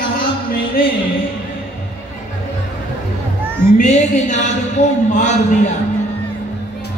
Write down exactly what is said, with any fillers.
मैंने मेघनाद को मार दिया।